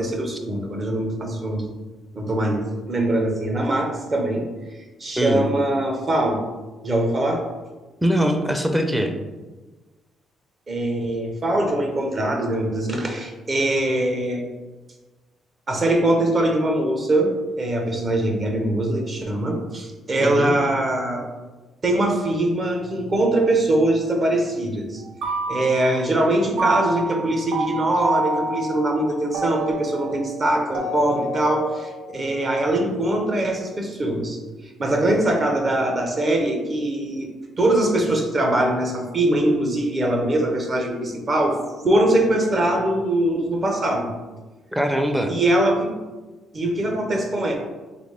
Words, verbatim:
terceira ou segunda, agora eu já não faço, não tô mais lembrando assim, é da Max também, Hum. chama Fall, já ouviu falar? Não, é sobre o quê? É, Fall de uma Encontrados, né, vamos dizer assim. É, a série conta a história de uma moça, é, a personagem é Gabby Mosley, que chama, Uhum. ela tem uma firma que encontra pessoas desaparecidas. É, geralmente casos em que a polícia ignora, em que a polícia não dá muita atenção, porque a pessoa não tem destaque, é pobre e tal, é, aí ela encontra essas pessoas. Mas a grande sacada da, da série é que todas as pessoas que trabalham nessa firma, inclusive ela mesma, a personagem principal, foram sequestrados no passado. Caramba. E ela, e o que acontece com ela?